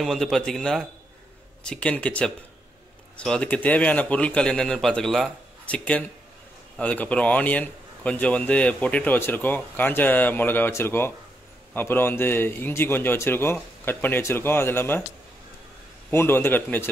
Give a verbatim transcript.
வந்து பார்த்தீங்கன்னா chicken ketchup. So அதுக்கு தேவையான பொருட்கள் என்னென்னு பார்த்துக்கலாம். சிக்கன், அதுக்கப்புறம் ஆனியன், கொஞ்சம் வந்து பொட்டேட்டோ வச்சுருக்கோம், காஞ்ச மிளகா வச்சுருக்கோம், அப்புறம் வந்து இஞ்சி கொஞ்சம் வச்சுருக்கோம் கட் பண்ணி வச்சுருக்கோம், அது இல்லாமல் பூண்டு வந்து கட் பண்ணி வச்சுருக்கோம்.